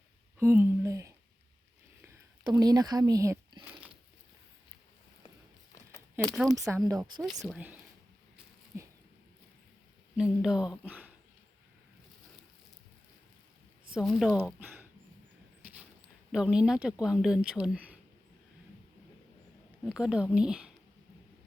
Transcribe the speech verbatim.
หึมเลยตรงนี้นะคะมีเห็ดเห็ดร่มสามดอกสวยๆหนึ่งดอกสองดอกดอกนี้น่าจะกวางเดินชนแล้วก็ดอกนี้